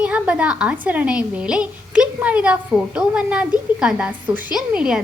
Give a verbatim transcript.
ಈ ಹಬ್ಬದ ಆಚರಣೆ ವೇಳೆ ಕ್ಲಿಕ್ ಮಾಡಿದ ಫೋಟೋವನ್ನು ದೀಪಿಕಾದ ಸೋಷಿಯಲ್ ಮೀಡಿಯಾ